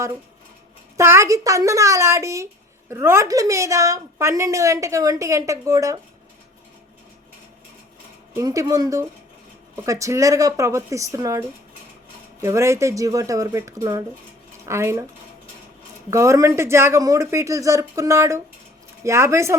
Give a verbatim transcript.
తాగి తందనాలాడి రోడ్ల మీద పన్నెండు గంటకు ఒంటి గంటకు కూడా ఇంటి ముందు ఒక చిల్లరగా ప్రవర్తిస్తున్నాడు. ఎవరైతే జీవో టవర్ పెట్టుకున్నాడు ఆయన గవర్నమెంట్ జాగా మూడు ఫీట్లు జరుపుకున్నాడు. యాభై